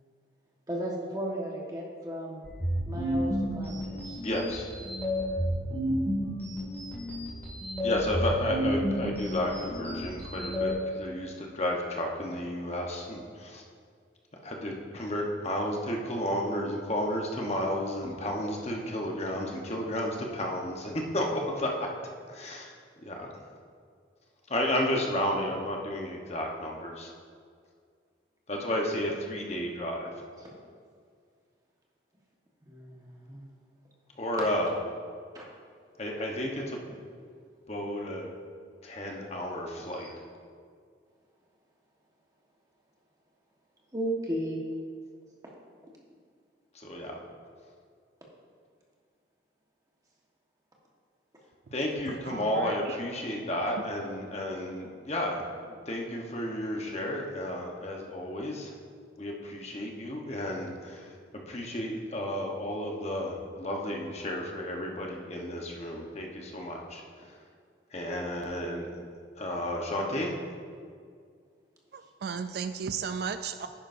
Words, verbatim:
But that's the formula to get from miles to kilometers. Yes. Yes, I've, I, I, I do that conversion quite a bit because I used to drive a truck in the U S and I had to convert miles to kilometers and kilometers to miles and pounds to kilograms and kilograms to pounds and all that. Yeah. I, I'm just rounding, I'm not doing exact numbers. That's why I say a three-day drive. Mm-hmm. Or, uh, I, I think it's about a ten-hour flight. Okay. So, yeah. Thank you, Kamal. I appreciate that. And, and yeah, thank you for your share. Uh, as always, we appreciate you and appreciate uh, all of the love that you share for everybody in this room. Thank you so much. And uh, Shantae? Uh, thank you so much.